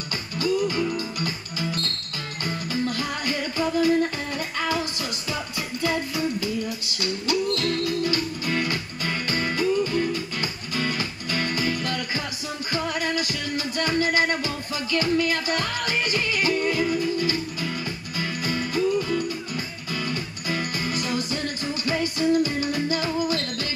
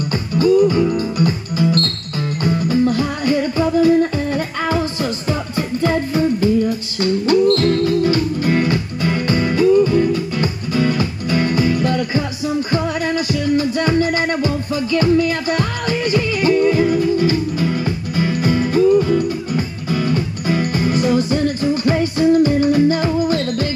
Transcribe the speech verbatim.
My heart hit a problem in the early hours, so I stopped it dead for a beat or two. But I cut some cord and I shouldn't have done it, and it won't forgive me after all these years. So I sent it to a place in the middle of nowhere with a big